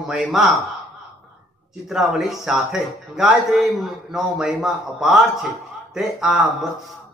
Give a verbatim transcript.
મહિમા ચિત્રાવલી સાથે ગાયત્રીનો મહિમા અપાર છે તે આ